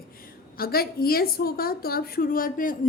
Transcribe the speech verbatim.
अगर E S होगा तो आप शुरुआत में